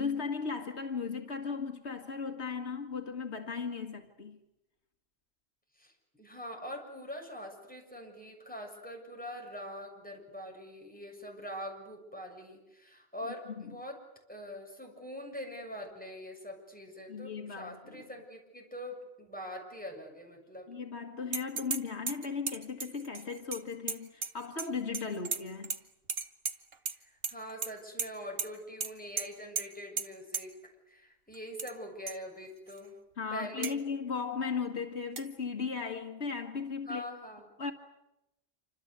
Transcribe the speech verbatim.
हिंदुस्तानी classical music का तो मुझ पे असर होता है ना, वो तो मैं बता ही नहीं सकती। हाँ, और पूरा शास्त्रीय संगीत, खासकर पूरा राग दरबारी, ये सब राग भूपाली, और बहुत अ, सुकून देने वाले ये सब चीजें तो। ये बात तो शास्त्रीय है। संगीत की तो बात ही अलग है मतलब। ये बात तो है। और तुम्हें ध्यान है पहले कैसे कैसे कैसेट्स होते थे, अब सब डिजिटल हो गया है। हाँ सच में, auto tune, AI generated music, यही सब हो गया है अभी तो। हाँ, पहले पहले के वॉकमैन होते थे, फिर सीडी आई, फिर एम पी थ्री हाँ प्लेयर। हाँ।